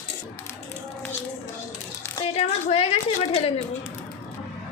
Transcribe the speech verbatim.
তো এটা আমার হয়ে গেছে, এবার ঢেলে নেব।